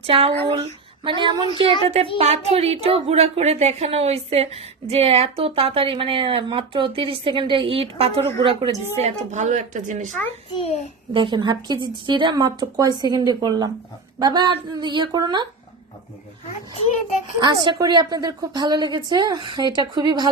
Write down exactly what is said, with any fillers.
চাউল, মানে এমনকি এটাতে পাথর ইটও গুঁড়া করে দেখানো হয়েছে যে এত তাড়াতাড়ি, মানে মাত্র তিরিশ সেকেন্ডে ইট পাথরও গুঁড়া করে দিচ্ছে। এত ভালো একটা জিনিস দেখেন, হাফ কেজি জিরা মাত্র কয় সেকেন্ডে করলাম। বাবা আর ইয়ে করো না। আশা করি আপনাদের খুব ভালো লেগেছে, এটা খুবই ভালো।